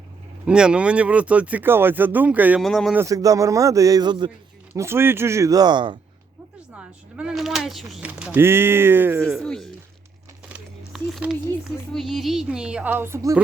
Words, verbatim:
Ні, ну мені просто цікава ця думка, і вона мене завжди мермеде, я її зад... Ну свої чужі, так. Да. Ну ти ж знаєш, що для мене немає чужих. Да. І... Всі свої. Всі свої, всі свої рідні, а особливо